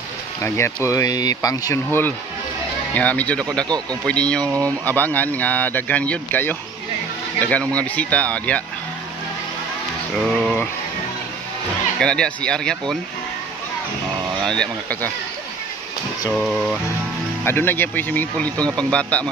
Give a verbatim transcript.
Lagi po function hall. Nga medyo dako-dako kung pwede nyo abangan nga daghan yun kayo. Daghan ng mga bisita, ah, diha. So kana diha si area pon. Oh, kana diha mga kaka. So aduna gyud po swimming pool dito nga pangbata.